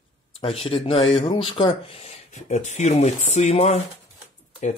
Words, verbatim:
Очередная игрушка от фирмы Цima. Это